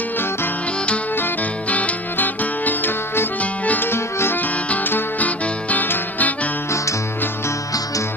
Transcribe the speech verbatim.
(no speech)